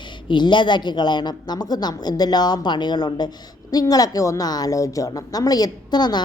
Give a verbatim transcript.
ഇല്ലാതാക്കി കളയണം. നമുക്ക് എന്തെല്ലാം പണികളുണ്ട്. നിങ്ങളൊക്കെ ഒന്ന് ആലോചിച്ചോണം. നമ്മൾ എത്ര